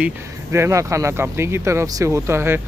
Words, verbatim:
रहना खाना कंपनी की तरफ से होता है।